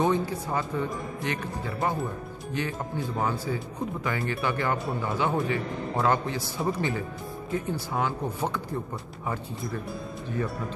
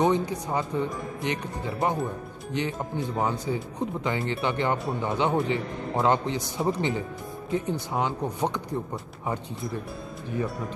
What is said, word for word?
जो इनके साथ एक तजर्बा हुआ है ये अपनी ज़ुबान से खुद बताएंगे ताकि आपको अंदाज़ा हो जाए और आपको ये सबक मिले कि इंसान को वक्त के ऊपर हर चीज़ पे ये अपना